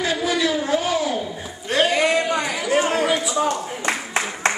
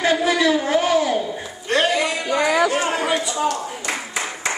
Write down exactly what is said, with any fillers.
when you're wrong. Yeah.